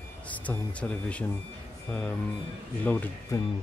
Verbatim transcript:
Stunning television, um, loaded brim